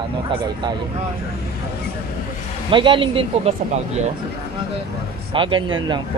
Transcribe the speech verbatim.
Ano, Tagaytay. May galing din po ba sa Baguio? Ah, ganyan lang po.